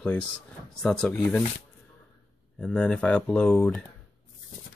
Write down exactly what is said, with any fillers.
place. It's not so even. And then if I upload